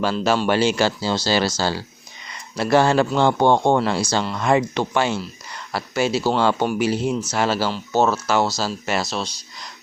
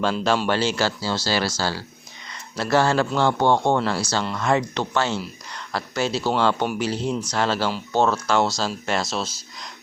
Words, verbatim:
bandang balikat ni Jose Rizal. Naghahanap nga po ako ng isang hard to find at pwede ko nga pong bilhin sa halagang four thousand pesos.